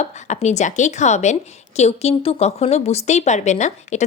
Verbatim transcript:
আপনি যাকেই খাওয়াবেন কেউ কিন্তু কখনো বুঝতেই পারবে না এটা